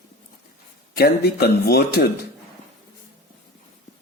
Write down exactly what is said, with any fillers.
can be converted